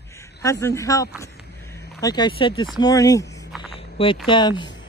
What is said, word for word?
hasn't helped, like I said this morning, with um,